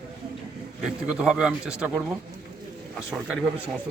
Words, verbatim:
ব্যক্তিগতভাবে আমি চেষ্টা করব, আর সরকারিভাবে সমস্ত